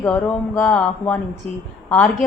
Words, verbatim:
గౌరవంగా ఆహ్వానించి ఆర్గ్య